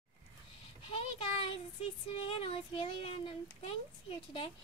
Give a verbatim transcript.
Hey guys, it's Savannah with Really Random Things here today,